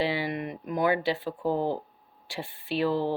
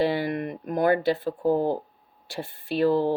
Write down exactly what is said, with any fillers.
been more difficult to feel